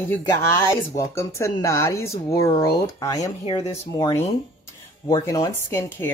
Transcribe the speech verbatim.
You guys, welcome to Nadi's World. I am here this morning working on skincare.